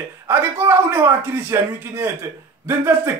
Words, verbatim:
Ake kola une wa kirisi ya nyuki nyete. Then that's the